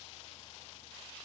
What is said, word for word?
(no speech)